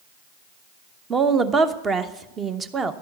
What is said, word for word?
Mole above breath means well.